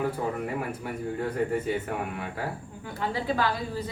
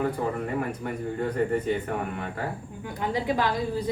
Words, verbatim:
చూడండి మంచి మంచి వీడియోస్ అయితే చేసాం అన్నమాట. అందరికీ బాగా యూజ్